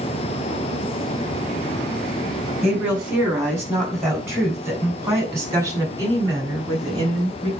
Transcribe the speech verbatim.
Gabriel theorized, not without truth, that in quiet discussion of any matter within